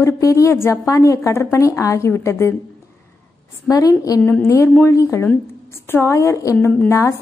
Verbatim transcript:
ஒரு பெரிய ஜப்பானிய கடற்படை ஆகிவிட்டது. ஸ்மரின் என்னும் நீர்மூழ்கிகளும் ஸ்ட்ராயர் என்னும் நாச